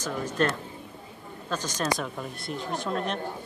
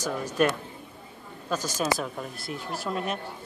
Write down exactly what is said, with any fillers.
So it's there. That's a sensor color. You see which one right here?